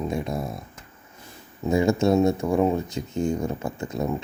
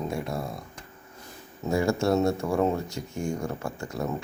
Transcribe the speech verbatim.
இந்த இடம் இந்த இடத்துலேருந்து துவரங்குறிச்சிக்கு ஒரு பத்து கிலோமீட்டர்